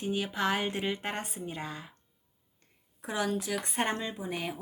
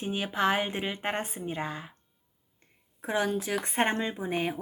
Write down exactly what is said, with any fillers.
진이 바알들을 따랐습니다. 그런즉 사람을 보내